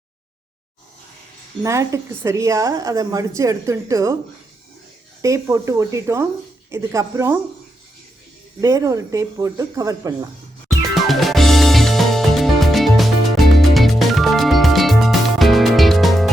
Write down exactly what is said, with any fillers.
மேட்டுக்கு சரியாக அதை மடித்து எடுத்துட்டு டேப் போட்டு ஒட்டிட்டோம். இதுக்கப்புறம் வேற ஒரு டேப் போட்டு கவர் பண்ணலாம்.